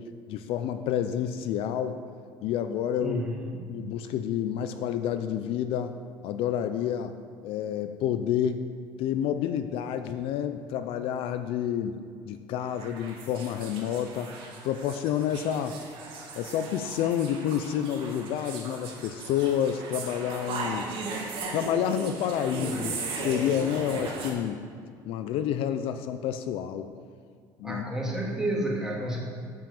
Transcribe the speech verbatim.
de forma presencial e agora eu, uhum. em busca de mais qualidade de vida, adoraria é, poder ter mobilidade, né? Trabalhar de, de casa, de forma remota, proporciona essa, essa opção de conhecer novos lugares, novas pessoas, trabalhar, em, trabalhar no paraíso, seria, né, assim, uma grande realização pessoal. Ah, com certeza, cara.